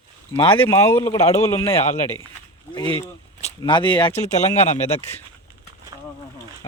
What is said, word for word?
మాది మా ఊర్లో కూడా అడవులు ఉన్నాయి ఆల్రెడీ. ఈ నాది యాక్చువల్లీ తెలంగాణ మెదక్.